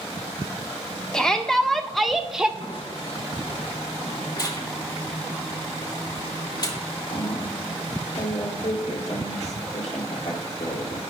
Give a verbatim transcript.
Ten dollars? Are you kidding?